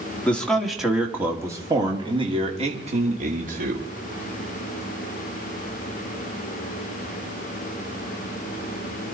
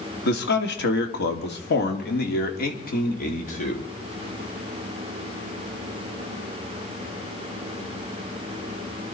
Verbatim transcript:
The Scottish Terrier Club was formed in the year eighteen eighty-two.